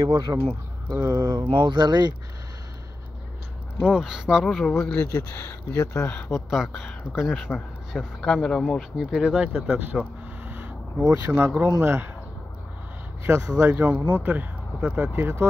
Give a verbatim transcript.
В общем, мавзолей, ну, снаружи выглядит где-то вот так. Ну, конечно, сейчас камера может не передать это все. Очень огромная. Сейчас зайдем внутрь. Вот эта территория.